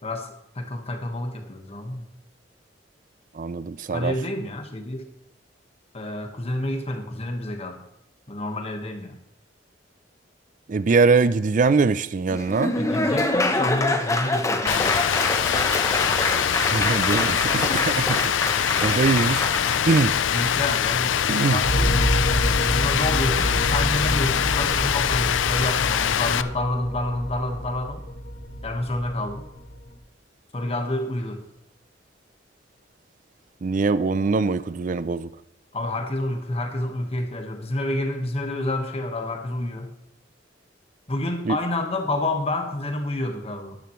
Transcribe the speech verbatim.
Biraz takıl takılmalık yapıyoruz onu. Anladım. Ben Saraf. evdeyim ya şey değil. Ee, kuzenime gitmedim. Kuzenim bize kaldı. Ben normal evdeyim ya. E bir ara gideceğim demiştin yanına. E, gidecektim. Sonra kuzenime gittim. O da iyiymiş. Gideceğim yani. Bak, buna ne oluyor? Kendime diyorsun. Nasıl yapalım? Öyle yapmam. Darladım, darladım, darladım, darladım. Gelme zorunda kaldım. Sonra geldi uyudu. Niye? Onun da mı uyku düzeni bozuk? Abi herkesin uyku, herkesin uykuya ihtiyacı var. Bizim eve gelin, bizim evde özel bir şey var abi. Herkes uyuyor. Bugün Bir- aynı anda babam, ben, kuzenim uyuyorduk abi.